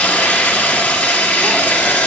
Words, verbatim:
(no speech)